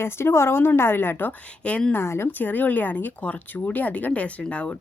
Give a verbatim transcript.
ടേസ്റ്റിന് കുറവൊന്നും ഉണ്ടാവില്ല കേട്ടോ. എന്നാലും ചെറിയ ഉള്ളിയാണെങ്കിൽ കുറച്ചുകൂടി അധികം ടേസ്റ്റ് ഉണ്ടാവും.